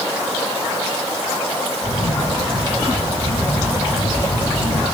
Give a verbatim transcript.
(no speech)